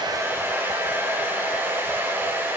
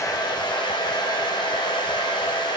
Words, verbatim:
(no speech)